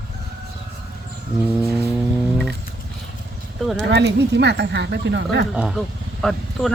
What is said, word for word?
อืมตัวนั้นอันนี้พี่ที่มาต่างหากได้พี่น้องเด้อตัว